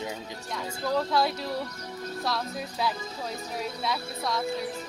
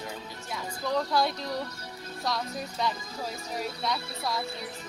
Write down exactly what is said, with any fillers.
Yeah, so we'll probably do saucers, back to Toy Story, back to saucers.